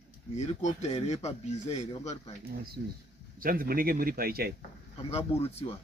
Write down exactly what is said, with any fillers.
helicopter here pabhiza here wanga ri pai. Zvanzi munenge muri pai chai. Pamukaburutsiwa.